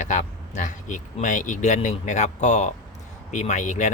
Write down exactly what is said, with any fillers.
นะครับนะอีกไม่อีกเดือนหนึ่งนะครับก็ปีใหม่อีกแล้ว